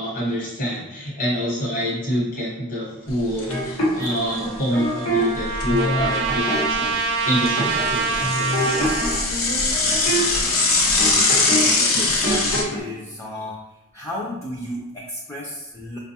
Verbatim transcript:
uh, understand. And also, I do get the full uh, point of view that you are relating. Thank you so much for your answer. Next is uh, how do you express love?